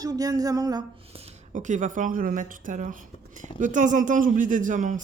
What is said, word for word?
J'ai oublié un diamant là. Ok, il va falloir que je le mette tout à l'heure. De temps en temps, j'oublie des diamants.